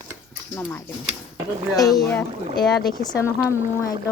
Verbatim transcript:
নমাই দিম। এয়া এয়া দেখিছে নহয় মোৰ একদম